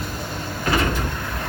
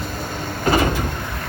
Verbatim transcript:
(no speech)